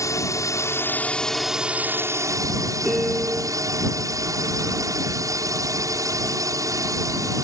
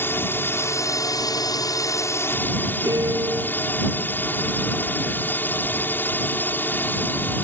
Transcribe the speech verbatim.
(no speech)